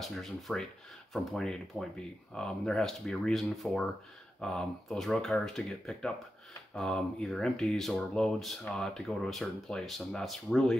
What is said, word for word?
passengers and freight from point A to point B. Um, there has to be a reason for um, those rail cars to get picked up, um, either empties or loads uh, to go to a certain place, and that's really